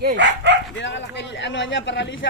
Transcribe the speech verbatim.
Okay. Hindi nakalaki ano niya, paralisa.